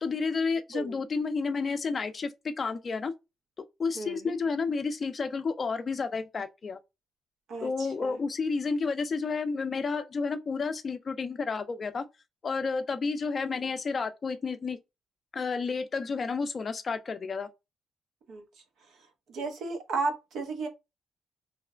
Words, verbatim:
तो धीरे-धीरे जब हुँ, दो तीन महीने मैंने ऐसे नाइट शिफ्ट पे काम किया ना, तो उस चीज़ हुँ। ने जो है ना मेरी स्लीप साइकिल को और भी ज़्यादा इम्पैक्ट किया। तो अच्छा। अ, उसी रीज़न की वज़ह से जो है म मेरा जो है ना पूरा स्लीप रूटीन खराब हो गया था और अ, तभी जो है मैंने ऐसे रात को इतनी-इतनी अ, लेट तक जो है ना वो सोना स्टार्ट कर दिया था। अच्छा। जैसे आप जैसे कि